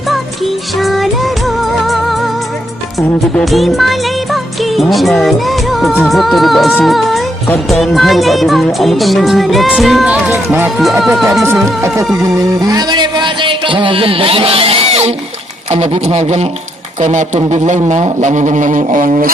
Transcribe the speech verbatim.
बाकी शानरो हिमालय बाकी शानरो Konten hari pada ini, anu penting seleksi, mati atau kami sih atau tujuh minggu, hangam bagaimana, anu kita hangam karena tumbuh lama, lalu dengan orang